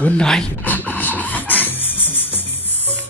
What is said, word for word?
Good night.